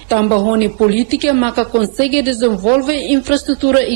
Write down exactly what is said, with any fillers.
Tambahoni política marca consegue desenvolver infraestrutura